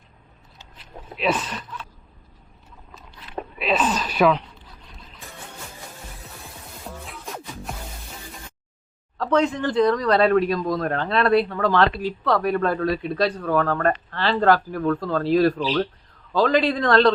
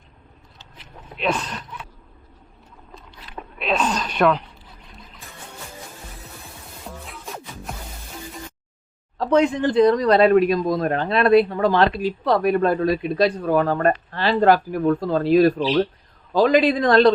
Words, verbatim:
Yes. Yes, Sean. അപ്പോൾ ഈ നിങ്ങൾ ചേർമി വരാൽ പിടിക്കാൻ പോകുന്നവരാണ്. അങ്ങനെയാണത് നമ്മുടെ മാർക്കറ്റിൽ ഇപ്പോൾ അവൈലബിൾ ആയിട്ടുള്ള ഒരു കിടക്കാച്ചി ഫ്രോഗാണ് നമ്മുടെ ഹാൻഡ് ക്രാഫ്റ്റിൻ്റെ വുൾഫ് എന്ന് പറഞ്ഞ ഈ ഒരു ഫ്രോഗ്. ഓൾറെഡി ഇതിന് നല്ല